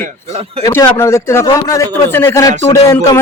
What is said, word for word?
আপনারা দেখতে থাকুন। আপনারা দেখতে পাচ্ছেন এখানে টুডে ইনকাম